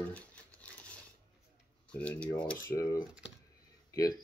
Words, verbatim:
And then you also get